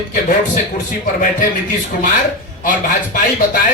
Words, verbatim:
के वोट से कुर्सी पर बैठे नीतीश कुमार और भाजपाई बताए